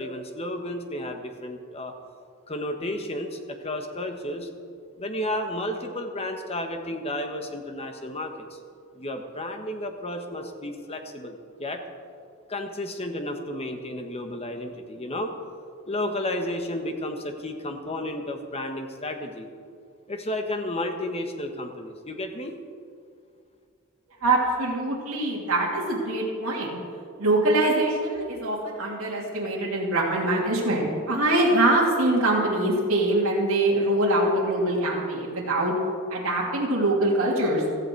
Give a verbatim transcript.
Even slogans may have different uh, connotations across cultures. When you have multiple brands targeting diverse international markets, your branding approach must be flexible yet consistent enough to maintain a global identity. You know, localization becomes a key component of branding strategy. It's like in multinational companies. You get me? Absolutely, that is a great point. Localization is often underestimated in brand management. I have seen companies fail when they roll out a global campaign without adapting to local cultures.